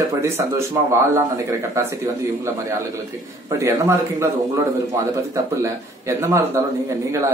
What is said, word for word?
பத்தி சந்தோஷமா வாழலாம்னு நினைக்கிற கெப்பாசிட்டி வந்து இவங்கள மாதிரி ஆளுகளுக்கு. பட் என்ன மாதிரி இருக்கீங்களோ அது உங்களோட விருப்பம், அதை பத்தி தப்பு இல்ல. எந்த மாதிரி இருந்தாலும் நீங்க நீங்களா